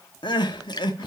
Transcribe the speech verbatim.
(no speech)